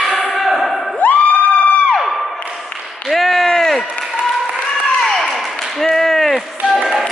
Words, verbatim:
Yeah! Yeah!